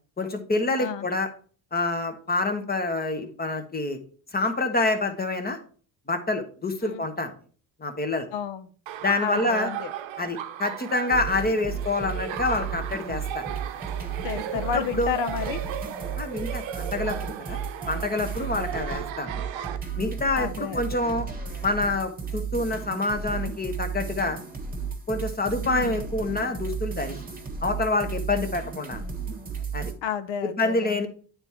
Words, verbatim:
కొంచెం పిల్లలకి ఆ! కూడా ఆహ్, పారంప మనకి సాంప్రదాయబద్ధమైన బట్టలు, దుస్తులు హ్మ్. కొంటాను నేను నా పిల్లలకి. ఓహ్! ఆ! దానివల్ల బావుంది. అది ఖచ్చితంగా అదే వేసుకోవాలన్నట్టుగా వాళ్ళకి కట్టడి చేస్తాను. చేస్తారు. వాళ్ళు ఇప్పుడు వింటారా మరి? ఆ! వింటారు. పండగలప్పుడు కదా! పండగలప్పుడు వాళ్ళకవి వేస్తాను. మిగతా ఎప్పుడు అదే. అదే. కొంచెం మన చుట్టూ ఉన్న సమాజానికి తగ్గట్టుగా కొంచెం సదుపాయం ఎక్కువున్న దుస్తులు ధరిస్తాం. అవతల వాళ్ళకి ఇబ్బంది పెట్టకుండాను. అది. అదే. ఇబ్బంది లేని అదేలెండి.